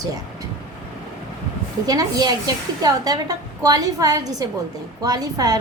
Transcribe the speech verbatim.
Exact, ठीक है ना। ये एग्जैक्ट की क्या होता है बेटा, क्वालिफायर जिसे बोलते हैं, क्वालिफायर